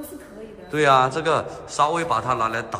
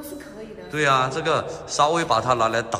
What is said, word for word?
是可以的。对啊，这个稍微把它拿来打